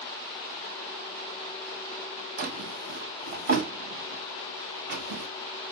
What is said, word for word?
(no speech)